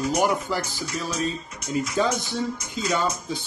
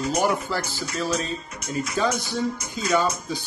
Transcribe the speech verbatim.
a lot of flexibility, and it doesn't heat up the